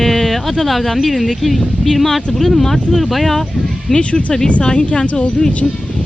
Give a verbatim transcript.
Ee, adalardan birindeki bir martı. Buranın martıları bayağı meşhur tabii, sahil kenti olduğu için